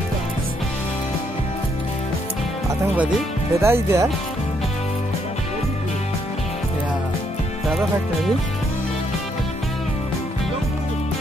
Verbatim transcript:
आतंकवादी बेटा इधर या ज़्यादा फैक्टर है